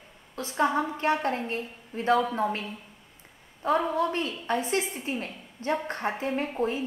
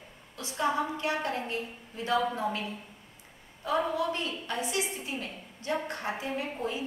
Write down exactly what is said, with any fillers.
उसका हम क्या करेंगे, विदाउट नॉमिनी। और वो भी ऐसी स्थिति में जब खाते में कोई